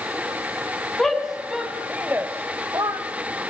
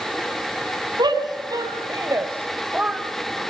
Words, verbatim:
(no speech)